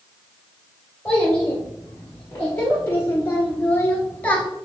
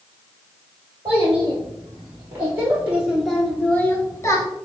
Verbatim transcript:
Hola, miren, estamos presentando los P A